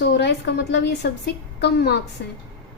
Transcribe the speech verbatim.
सोलह, इसका मतलब ये सबसे कम मार्क्स हैं।